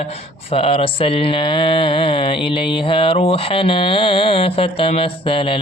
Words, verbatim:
فأرسلنا إليها روحنا فتمثل